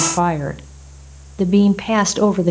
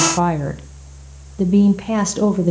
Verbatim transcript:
fired. The beam passed over the